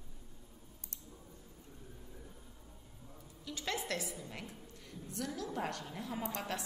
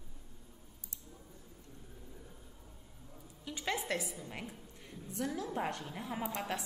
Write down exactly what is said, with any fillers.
Ինչպես տեսնում ենք, զննում բաժինը համապատասխան